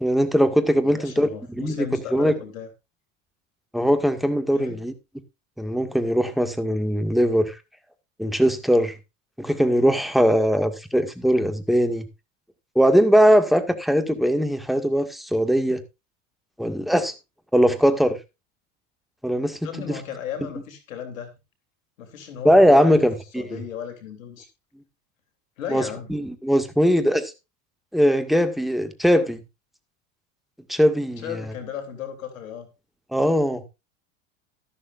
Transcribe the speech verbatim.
يعني انت لو كنت كملت في الدوري ماشي، هو فلوس الانجليزي هي كنت مستقبلك زمانك. قدام. لو هو كان كمل دوري انجليزي كان ممكن يروح مثلا ليفر، مانشستر، ممكن كان يروح آه، فريق في الدوري الاسباني. وبعدين بقى في اخر حياته بقى ينهي حياته بقى في السعوديه ولا ولا في قطر، ولا الناس اللي يا ابني، بتدي ما هو كان فلوس. ايامها ما فيش الكلام ده. ما فيش ان هو لا يا يروح عم كان في فيه. السعوديه ولا كان الدوري. لا ما هو يا اسمه عم. إيه؟ ما هو اسمه ايه ده؟ آه، جافي تشافي تشافي. تشافي كان بيلعب في الدوري القطري، اه. اه